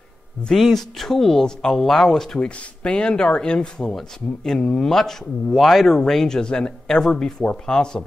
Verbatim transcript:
These tools allow us to expand our influence in much wider ranges than ever before possible.